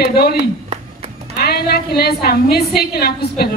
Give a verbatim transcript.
Doli, I am not in a mistake in a